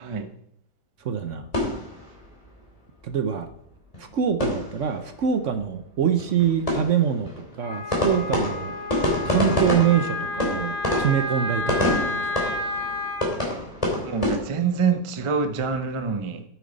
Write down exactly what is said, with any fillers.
はい。そうだよな。例えば福岡だったら福岡の美味しい食べ物とか福岡の観光名所とかを詰め込んだ歌があるんです。もう全然違うジャンルなのに